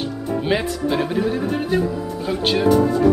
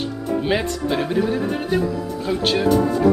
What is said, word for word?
met broodje